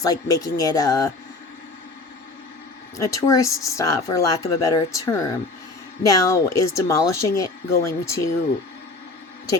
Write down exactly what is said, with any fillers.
like making it a, a tourist stop, for lack of a better term. Now, is demolishing it going to take